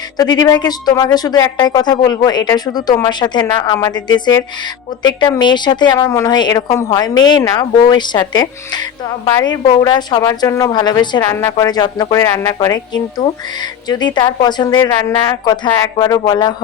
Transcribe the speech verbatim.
তো দিদিভাইকে তোমাকে শুধু একটাই কথা বলবো, এটা শুধু তোমার সাথে না, আমাদের দেশের প্রত্যেকটা মেয়ের সাথে আমার মনে হয় এরকম হয়, মেয়ে না বউয়ের সাথে। তো বাড়ির বউরা সবার জন্য ভালোবেসে রান্না করে, যত্ন করে রান্না করে, কিন্তু যদি তার পছন্দের রান্না কথা একবারও বলা হয়